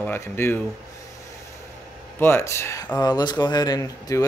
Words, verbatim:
what I can do. But uh, let's go ahead and do it.